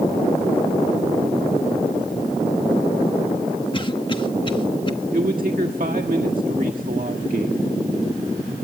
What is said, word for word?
It would take her five minutes to reach the lodge gate.